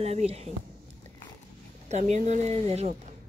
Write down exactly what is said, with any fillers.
la Virgen. También dones de ropa.